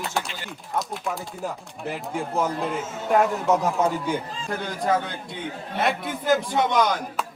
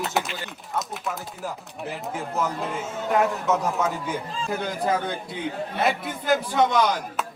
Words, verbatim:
আপু পারে কিনা ব্যাট দিয়ে বল মেরে বাধা পাড়ি দিয়ে রয়েছে আরো একটি অ্যাক্টিভ সাবান।